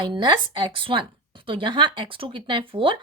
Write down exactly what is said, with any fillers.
Minus x one. तो यहाँ x to कितना है फोर